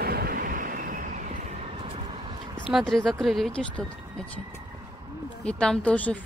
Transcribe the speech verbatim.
Смотри, закрыли, видишь, тут эти. И там тоже